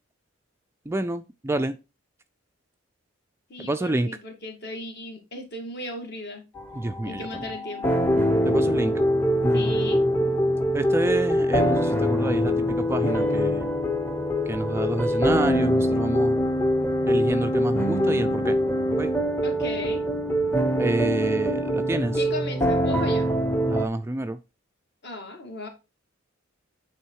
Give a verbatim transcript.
Bueno, dale. Te Sí, paso el por link. fin, porque estoy, estoy muy aburrida. Dios mío, Hay que yo matar también. el tiempo. Te paso el link. Sí. Este es, eh, no sé si te acuerdas, es la típica página que, que nos da dos escenarios. Nosotros vamos eligiendo el que más nos gusta y el por qué. ¿Ok? Ok. Eh, ¿la tienes? ¿Quién comienza? ¿Vos o yo? La damas primero. Ah, guau.